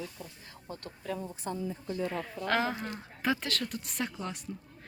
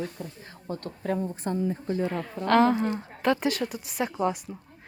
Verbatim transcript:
От прямо в оксаних кольорах. Правда? Ага, та ти що, тут все класно.